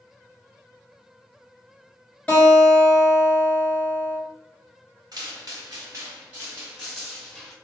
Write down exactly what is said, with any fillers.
(no speech)